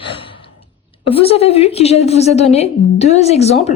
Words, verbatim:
Vous avez vu que je vous ai donné deux exemples